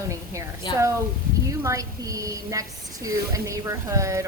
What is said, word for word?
zoning here. Yeah. So you might be next to a neighborhood